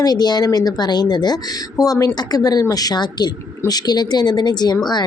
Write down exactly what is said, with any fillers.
വ്യതിയാനം എന്ന് പറയുന്നത് ഹുവ മിൻ അക്ബറുൽ മശാക്കിൽ. മുഷ്കിലത്ത് എന്നതിൻ്റെ ജം ആണ്